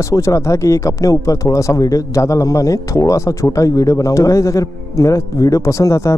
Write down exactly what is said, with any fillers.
सोच रहा था कि एक अपने ऊपर थोड़ा सा वीडियो, ज़्यादा लंबा नहीं, थोड़ा सा छोटा ही वीडियो बनाऊंगा। तो गाइस अगर मेरा वीडियो पसंद आता है